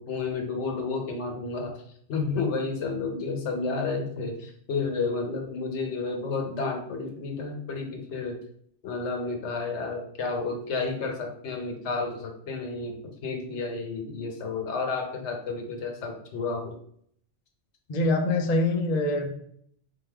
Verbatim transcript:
कुएं में डुबो डुबो के मारूंगा। वही सब लोग जो है समझा रहे थे। फिर मतलब मुझे जो है बहुत डांट पड़ी, इतनी डांट पड़ी कि फिर मतलब हमने कहा यार अब क्या हो, क्या ही कर सकते हैं, अब निकाल तो सकते नहीं है, तो फेंक दिया यही, ये सब होता। और आपके साथ कभी कुछ ऐसा कुछ हुआ हो? जी आपने सही